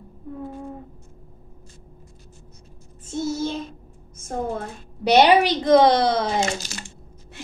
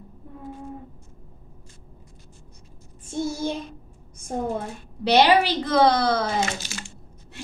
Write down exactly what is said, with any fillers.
Hmm. See, so very good.